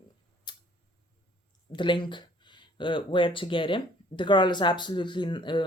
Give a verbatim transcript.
the link uh, where to get him. The girl is absolutely uh,